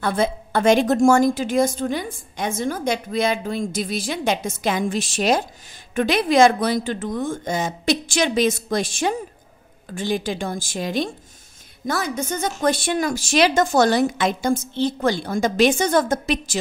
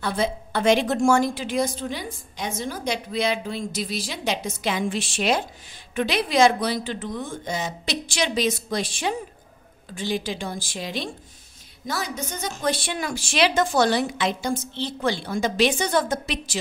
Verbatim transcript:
A, ve a very good morning to dear students. As you know that we are doing division, that is can we share. Today we are going to do a picture based question related on sharing. Now this is a question of share the following items equally on the basis of the picture.